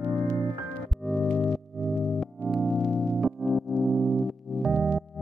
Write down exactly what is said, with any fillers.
(no speech)